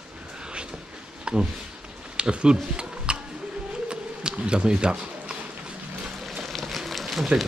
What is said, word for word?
Mm. It's food. Definitely eat that. I'll take it.